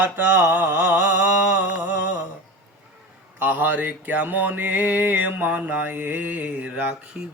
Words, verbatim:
তাহারে কেমনে মানায়ে রাখি।